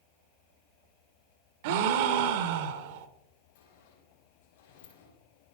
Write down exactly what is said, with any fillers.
(no speech)